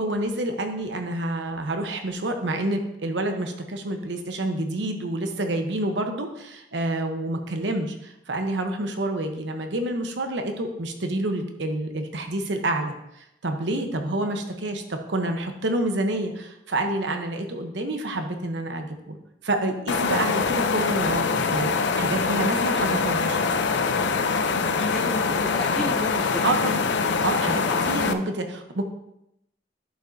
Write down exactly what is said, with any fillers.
هو نزل قال لي: "أنا ه هاروح مشوار." مع إن الولد ما اشتكاش من الPlayStation جديد ولسه جايبينه برضه آآ وما اتكلمش، فقال لي: "هاروح مشوار وآجي." لمّا جه من المشوار لقيته مشتري له ال ال التحديث الأعلى. طب ليه؟ طب هو ما اشتكاش، طب كنا نحط له ميزانية، فقال لي: "لأ، أنا لقيته قدامي فحبيت إن أنا أجيبه له." فقيس بقى على كده كل حاجات أنا مثلًا ما جربتهاش أصلًا. في حاجات ممكن تبقى أكيد ممكن ت آه، حاجات كتير ممكن ت م